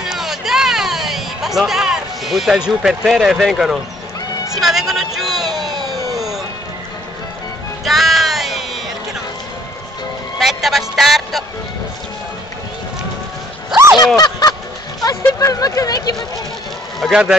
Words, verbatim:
No, dai, bastardi! No, si butta giù per terra e vengono. Sì, ma vengono giù! Dai, perché no? Aspetta, bastardo! Oh! Ma sei fermo che me che ma guarda.